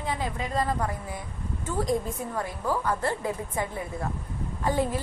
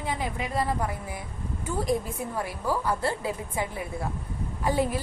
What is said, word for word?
ഞാൻ എവിടെ എഴുതാനാണ് പറയുന്നത്? ടു എ ബി സി എന്ന് പറയുമ്പോൾ അത് ഡെബിറ്റ് സൈഡിൽ എഴുതുക. അല്ലെങ്കിൽ